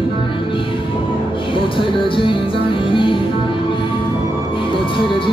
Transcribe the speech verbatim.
我推个肩在意你，我推个肩。